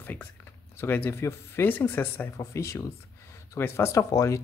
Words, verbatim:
fix it. So guys, if you're facing such type of issues, so guys, first of all, you